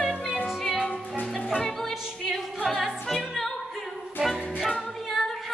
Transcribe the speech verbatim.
admit to the privileged few, plus you know who. How the